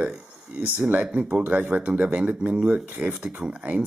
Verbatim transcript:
ist in Lightning Bolt Reichweite und er wendet mir nur Kräftigung eins.